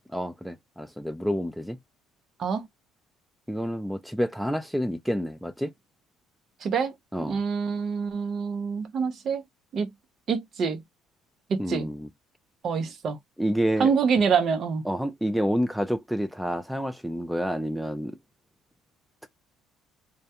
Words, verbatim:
어, 그래. 알았어. 내가 물어보면 되지. 어? 이거는 뭐 집에 다 하나씩은 있겠네. 맞지? 집에? 어. 음, 하나씩? 있, 있지. 있지. 음, 어, 있어. 이게, 한국인이라면, 어. 어, 한- 이게 온 가족들이 다 사용할 수 있는 거야? 아니면